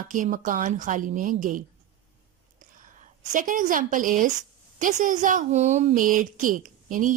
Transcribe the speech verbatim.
के मकान खाली में गई. Second example is this is a homemade cake. यानी